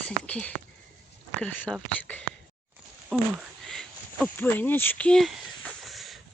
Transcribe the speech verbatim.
малесенький красавчик. О, опенячки.